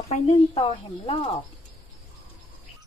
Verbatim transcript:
ไปนึ่งต่อแหมรอบ